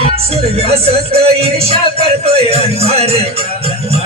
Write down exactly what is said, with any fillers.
सूर्यास्त ईर्ष्या करतोय अंधार.